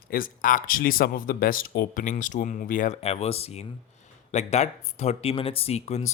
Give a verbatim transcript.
is actually some of the best openings to a movie I've ever seen. Like that thirty minute sequence